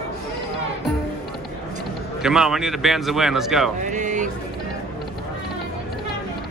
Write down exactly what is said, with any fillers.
Come on, we need a Banza win. Let's go.